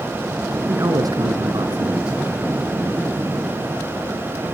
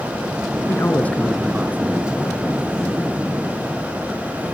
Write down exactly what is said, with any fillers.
know what's coming from.